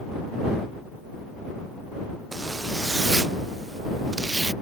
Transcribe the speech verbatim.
(no speech)